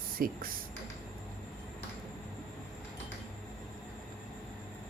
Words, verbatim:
Six.